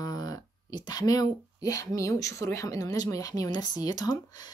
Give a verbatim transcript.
يتحماو يحميو، يشوفوا روحهم انهم نجموا يحميو نفسيتهم